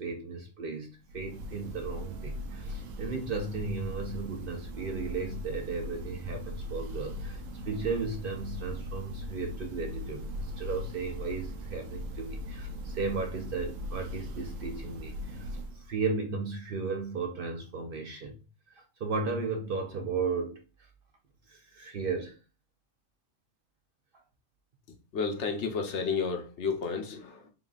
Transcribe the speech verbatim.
faith misplaced, faith in the wrong thing. When we trust in universal goodness, we realize that everything happens for growth. Spiritual wisdom transforms fear to gratitude. Instead of saying, "Why is this happening to me?" say, "What is the what is this teaching me?" Fear becomes fuel for transformation. So, what are your thoughts about fear? Well, thank you for sharing your viewpoints.